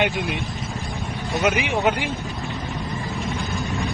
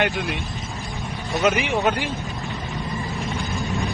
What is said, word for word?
అవుతుంది ఒకటి ఒకటి